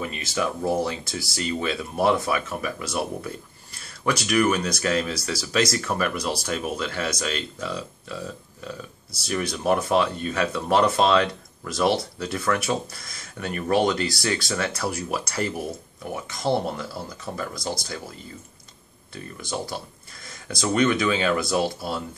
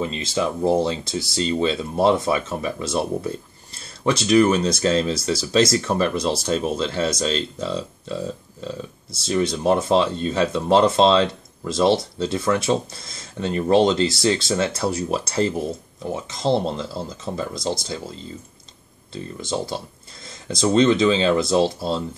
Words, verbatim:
when you start rolling to see where the modified combat result will be. What you do in this game is there's a basic combat results table that has a, uh, uh, uh, a series of modified. You have the modified result, the differential, and then you roll a d six, and that tells you what table or what column on the on the combat results table you do your result on. And so we were doing our result on